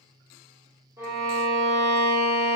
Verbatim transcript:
(no speech)